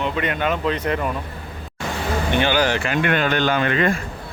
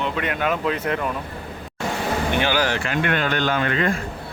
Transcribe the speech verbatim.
அப்படி என்னாலும் போய் சேரணும். இங்கே கேண்டீன் கடை இல்லாமல் இருக்குது.